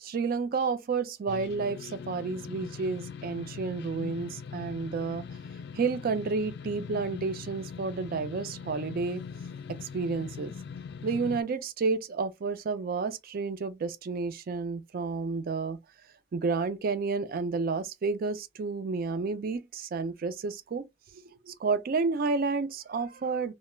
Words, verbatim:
Sri Lanka offers wildlife safaris, beaches, ancient ruins, and the hill country tea plantations for the diverse holiday experiences. The United States offers a vast range of destinations from the Grand Canyon and the Las Vegas to Miami Beach, San Francisco. Scotland Highlands offer